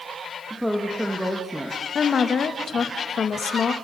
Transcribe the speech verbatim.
Prohibition Goldsmith. Her mother took from a small